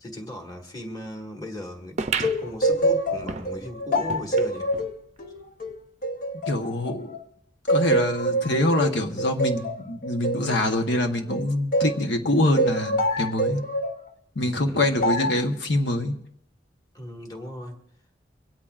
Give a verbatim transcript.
thì chứng tỏ là phim uh, bây giờ chắc không có sức hút bằng mấy phim cũ hồi xưa nhỉ. Kiểu có thể là thế, hoặc là kiểu do mình mình cũng già rồi nên là mình cũng thích những cái cũ hơn là cái mới. Mình không quen được với những cái phim mới. Ừ, đúng rồi.